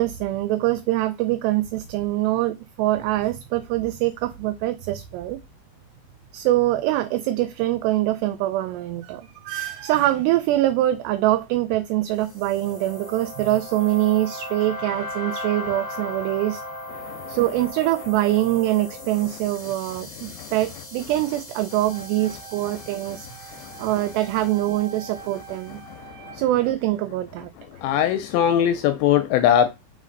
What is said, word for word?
Listen, because we have to be consistent, not for us, but for the sake of our pets as well. So, yeah, it's a different kind of empowerment. So, how do you feel about adopting pets instead of buying them? Because there are so many stray cats and stray dogs nowadays. So, instead of buying an expensive uh, pet, we can just adopt these poor things uh, that have no one to support them. So, what do you think about that? I strongly support adapt